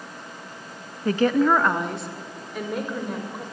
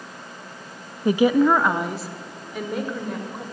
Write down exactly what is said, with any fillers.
They get in her eyes and make her neck crook.